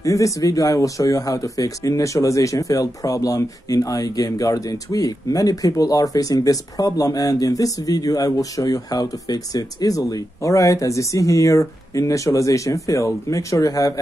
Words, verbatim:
In this video, I will show you how to fix initialization failed problem in iGameGuard in Tweak. Many people are facing this problem, and in this video, I will show you how to fix it easily. Alright, as you see here, initialization failed. Make sure you have